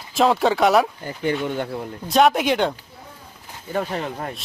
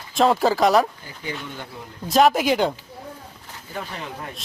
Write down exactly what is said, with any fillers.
চমৎকার কালার, একের গরু যাকে বলে। জাতে কি এটা? এটাও শাহিওয়াল ভাই।